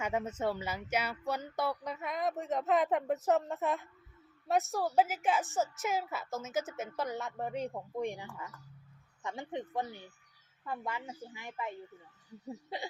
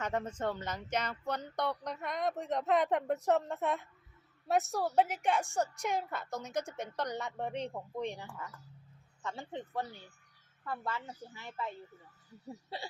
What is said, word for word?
พาท่านผู้ชมหลังจากฝนตกนะคะปุ้ยกับพาท่านผู้ชมนะคะมาสูดบรรยากาศสดชื่นค่ะตรงนี้ก็จะเป็นต้นราสเบอร์รี่ของปุ้ยนะคะถ้ามันถึกฝนนี้ความหวานมันจะหายไปอยู่ทีเดียว